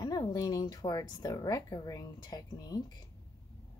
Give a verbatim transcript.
kind of leaning towards the Rekka ring technique.